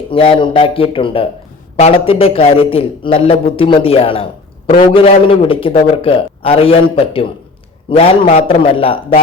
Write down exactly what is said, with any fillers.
ഞാൻ ഉണ്ടാക്കിയിട്ടുണ്ട്. പണത്തിന്റെ കാര്യത്തിൽ നല്ല ബുദ്ധിമതിയാണ്. പ്രോഗ്രാമിന് വിളിക്കുന്നവർക്ക് അറിയാൻ പറ്റും. ഞാൻ മാത്രമല്ല